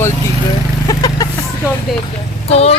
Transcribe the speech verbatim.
Gold digger. Gold digger. Gold